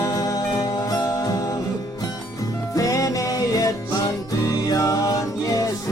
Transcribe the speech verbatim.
Finiet man